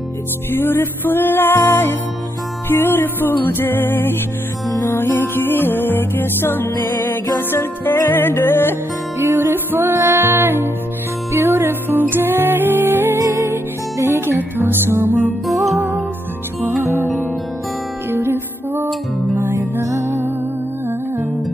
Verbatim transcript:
It's beautiful life, beautiful day. 너에게서 내 것을 텐데. Beautiful life, beautiful day. 내게 또 머물러줘. Beautiful my love.